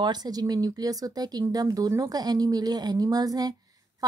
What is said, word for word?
Pots हैं जिनमें nucleus होता है। किंगडम दोनों का एनिमेलिया एनिमल्स हैं।